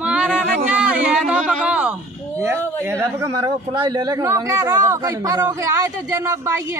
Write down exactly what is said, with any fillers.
मारनnya ya dapat kok. Ya dapat kok maro kulai lele kan. No karo kai paro ke ay to jenab bayi.